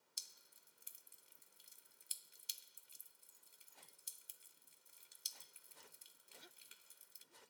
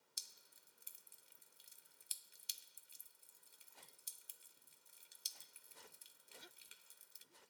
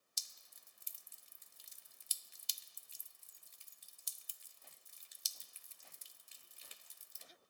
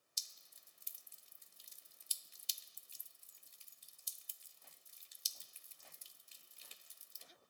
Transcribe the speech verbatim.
(no speech)